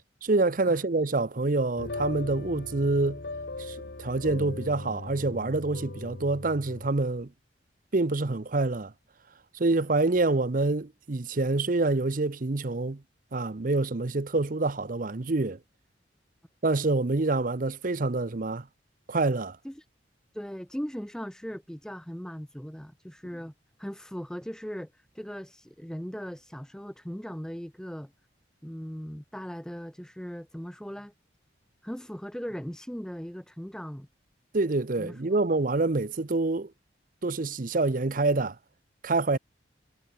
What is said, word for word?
虽然看到现在小朋友他们的物质是条件都比较好，而且玩儿的东西比较多，但是他们并不是很快乐，所以怀念我们以前虽然有一些贫穷啊，没有什么一些特殊的好的玩具，但是我们依然玩的非常的什么快乐。就是对精神上是比较很满足的，就是很符合就是这个小人的小时候成长的一个嗯带来的就是怎么说呢，很符合这个人性的一个成长，对对对，因为我们玩的每次都都是喜笑颜开的。